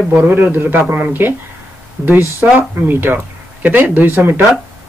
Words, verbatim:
बरवेर दूरता आपण मन के दो सौ मीटर केते दो सौ मीटर